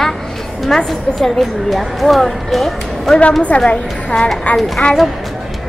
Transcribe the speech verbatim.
Más especial de mi vida porque hoy vamos a viajar al aeropuerto